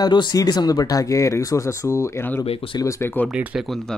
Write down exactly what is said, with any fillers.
ಏನಾದರೂ C D ಸಂಬಂಧಪಟ್ಟ ಹಾಗೆ ರಿಸೋರ್ಸಸ್ಸು ಏನಾದರೂ ಬೇಕು, ಸಿಲೆಬಸ್ ಬೇಕು, ಅಪ್ಡೇಟ್ಸ್ ಬೇಕು ಅಂತ